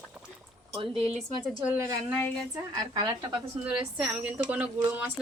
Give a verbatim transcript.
হলদি ইলিশ মাছের ঝোল রান্না হয়ে গেছে আর কালারটা কত সুন্দর এসছে। আমি কিন্তু কোনো গুঁড়ো মশলা